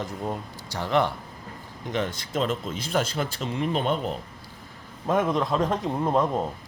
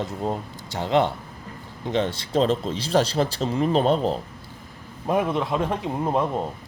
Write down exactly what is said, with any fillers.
가지고 자가 그러니까 쉽게 말해서 이십사 시간 채 먹는 놈하고 말 그대로 하루에 한 끼 먹는 놈하고